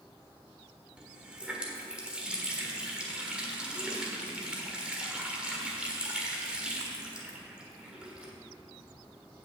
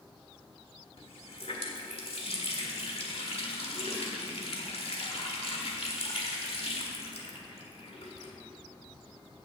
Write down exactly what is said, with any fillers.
(no speech)